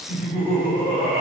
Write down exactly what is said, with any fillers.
(no speech)